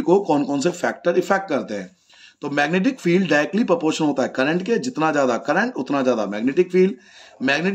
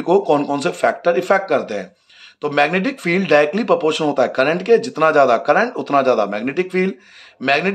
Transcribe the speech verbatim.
को कौन कौन से फैक्टर इफेक्ट करते हैं। तो मैग्नेटिक फील्ड डायरेक्टली प्रोपोर्शनल होता है करंट के, जितना ज्यादा करंट उतना ज्यादा मैग्नेटिक फील्ड। मैग्नेटिक